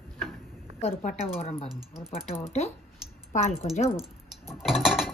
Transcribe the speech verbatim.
ஒரு பட்டை போடுறோம் பாருங்கள். ஒரு பட்டை போட்டு பால் கொஞ்சம்